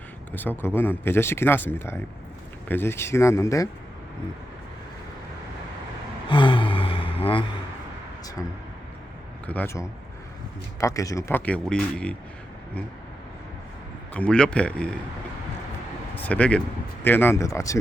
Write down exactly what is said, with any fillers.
그래서 그거는 배제시키 놨습니다. 배제시키 놨는데 음. 하, 참 그가죠. 밖에 지금 밖에 우리 이, 어? 건물 옆에 이, 새벽에 떼어놨는데도 아침에